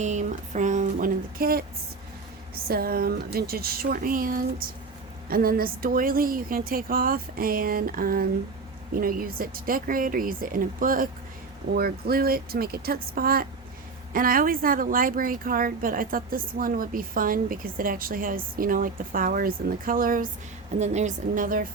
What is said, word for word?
from one of the kits, some vintage shorthand, and then this doily you can take off and um, you know, use it to decorate or use it in a book or glue it to make a tuck spot. And I always had a library card, but I thought this one would be fun because it actually has, you know, like the flowers and the colors, and then there's another